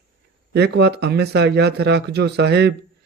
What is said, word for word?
એક વાત હંમેશા યાદ રાખજો સાહેબ,